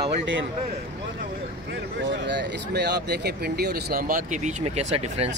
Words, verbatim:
चावल डेम, और इसमें आप देखें पिंडी और इस्लामाबाद के बीच में कैसा डिफरेंस